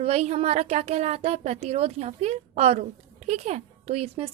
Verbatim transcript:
वही हमारा क्या कहलाता है, प्रतिरोध या फिर अवरोध। ठीक है, तो इसमें